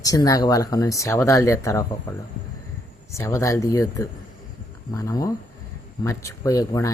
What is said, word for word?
చిన్నగా వాళ్ళకు శవదాలు తీస్తారు ఒక్కొక్కళ్ళు. శవదాలు తీయొద్దు, మనము మర్చిపోయే గుణాన్ని